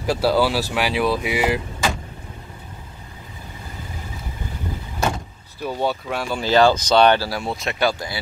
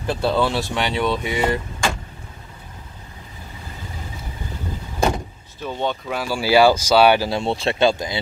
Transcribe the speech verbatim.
Got the owner's manual here. Let's do a walk around on the outside and then we'll check out the engine.